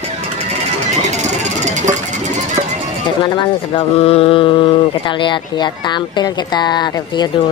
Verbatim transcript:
Oke teman-teman, sebelum kita lihat dia tampil, kita review dulu